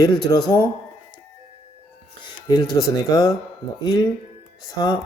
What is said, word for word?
예를 들어서 예를 들어서 내가 뭐 일, 사,